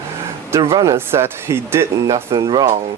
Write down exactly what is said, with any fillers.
The runner said he did nothing wrong.